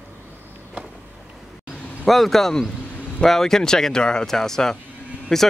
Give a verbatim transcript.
Welcome! Well, we couldn't check into our hotel, so we still